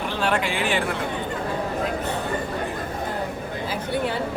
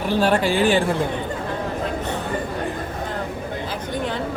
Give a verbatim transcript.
actually ഞാൻ